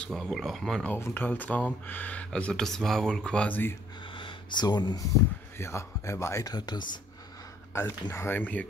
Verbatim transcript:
Das war wohl auch mal ein Aufenthaltsraum. Also das war wohl quasi so ein ja, erweitertes Altenheim. Hier